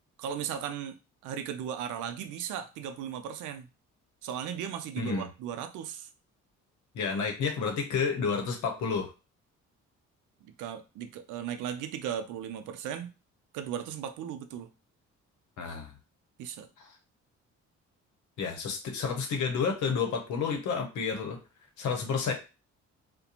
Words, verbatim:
Kalau misalkan hari kedua arah lagi bisa tiga puluh lima persen. Soalnya dia masih di bawah hmm. dua ratus. Ya, naiknya berarti ke dua ratus empat puluh. Di, di, uh, naik lagi tiga puluh lima persen ke dua ratus empat puluh, betul. Nah, bisa. Ya, seratus tiga puluh dua ke dua ratus empat puluh itu hampir seratus persen.